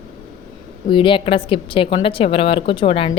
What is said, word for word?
Video ఎక్కడ skip చేయకుండా చివరి వరకు చూడండి.